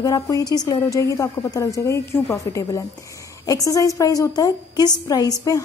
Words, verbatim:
अगर आपको ये चीज क्लियर हो जाएगी तो आपको पता लग जाएगा ये क्यों प्रॉफिटेबल है। एक्सरसाइज प्राइस होता है किस प्राइस पे